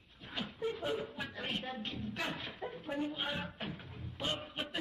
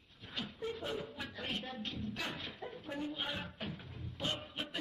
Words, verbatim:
Paniwala. Paniwala.